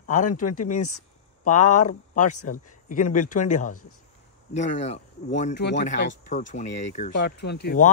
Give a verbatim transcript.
R N twenty means per parcel, you can build twenty houses. No, no, no. One one house per twenty acres. Per twenty. One